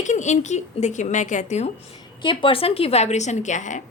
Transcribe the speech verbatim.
लेकिन इनकी देखिए मैं कहती हूँ कि पर्सन की वाइब्रेशन क्या है,